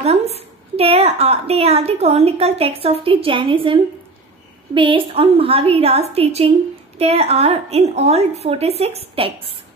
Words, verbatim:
They are, they are the canonical texts of the Jainism based on Mahavira's teaching. There are in all forty-six texts.